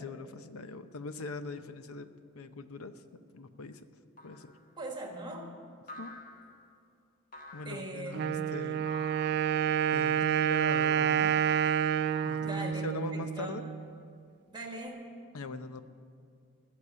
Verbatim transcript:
Es una fácil, ya, tal vez sea la diferencia de eh, culturas entre los países, puede ser. Puede ser, ¿no? Bueno, eh... este... Eh, dale, si hablamos perfecto. Más tarde. Dale. Ya, bueno, no.